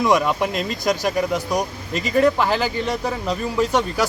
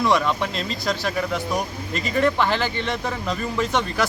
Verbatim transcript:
वर आपण नेहमीच चर्चा करत असतो। एकीकडे पाहायला गेलं तर नवी मुंबईचा विकास